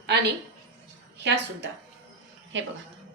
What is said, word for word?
आणि ह्या सुद्धा हे बघा